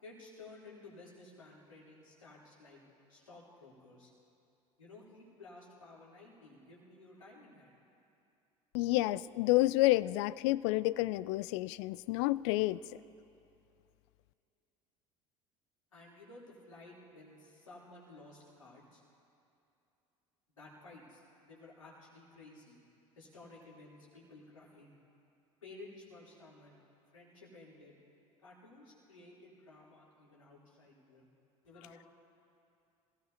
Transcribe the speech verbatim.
gets turned into businessman trading stocks like stockbrokers. You know, Heat Blast Power ninety, give me your diamond hand. Yes, those were exactly political negotiations, not trades. And you know, the flight when someone lost cards, that fights, they were actually crazy. Historic events, people cried, parents were summoned, friendship ended. Cartoons created drama even outside, even, even out.